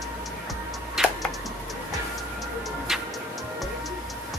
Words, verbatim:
(no speech)